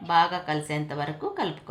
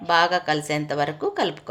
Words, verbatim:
బాగా కలిసేంత వరకు కలుపుకోవాలి.